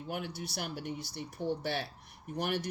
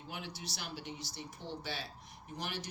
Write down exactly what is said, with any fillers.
You want to do something, but then you stay pulled back. You want to do